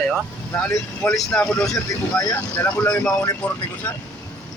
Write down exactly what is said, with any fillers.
Kayo? Naalis, umalis na ako doon, sir. Di ko kaya. Dala ko lang yung mga uniforme ko, sir.